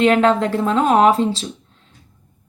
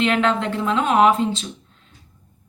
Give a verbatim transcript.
three and half దగ్గర మనం half inch